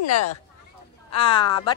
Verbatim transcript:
nè à bật